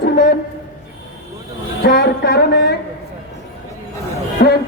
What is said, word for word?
ছিলেন, যার কারণে